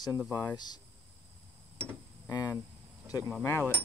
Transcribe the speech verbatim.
in the vise and took my mallet